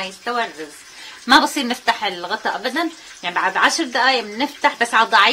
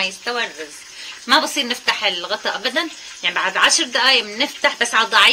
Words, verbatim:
يستوى الرز. ما بصير نفتح الغطاء ابدا، يعني بعد عشر دقايق بنفتح بس على ضعيف.